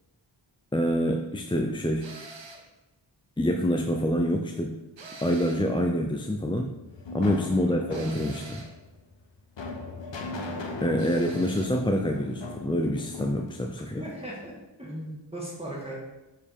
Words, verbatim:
Ee, işte şey yakınlaşma falan yok. İşte aylarca aynı evdesin falan. Ama hepsi model falan filan işte. Yani eğer yakınlaşırsan para kaybediyorsun falan. Öyle bir sistem yapmışlar bu sefer. Nasıl para kay?